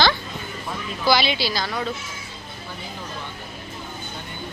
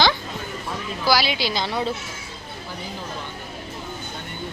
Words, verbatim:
ಕ್ವಾಲಿಟಿನಾ ನೋಡು.